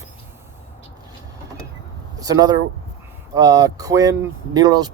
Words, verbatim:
It's another uh, Quinn needle nose